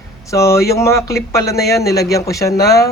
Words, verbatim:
So, yung mga clip pala na yan, nilagyan ko siya ng